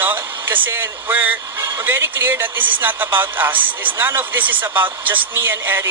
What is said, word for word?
No? Kasi we're, we're very clear that this is not about us. This, none of this is about just me and Eric.